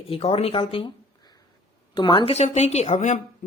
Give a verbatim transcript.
एक और निकालते हैं। तो मान के चलते हैं कि अब हम